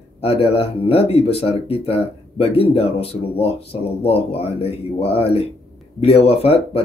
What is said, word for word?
adalah Nabi besar kita, Baginda Rasulullah Sallallahu Alaihi Wasallam. Beliau wafat pada